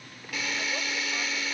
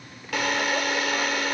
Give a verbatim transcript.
(no speech)